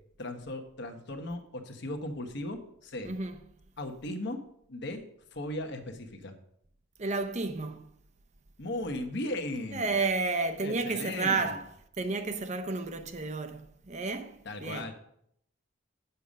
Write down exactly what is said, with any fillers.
Transo- trastorno obsesivo compulsivo, C. Uh-huh. Autismo, D. Fobia específica. El autismo. Muy bien. Eh, tenía Excelente. que cerrar, tenía que cerrar con un broche de oro. ¿Eh? Tal bien. cual.